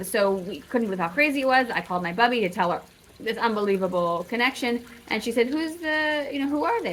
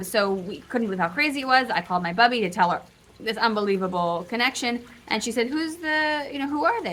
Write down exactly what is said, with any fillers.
So we couldn't believe how crazy it was. I called my bubby to tell her this unbelievable connection. And she said, who's the, you know, who are they?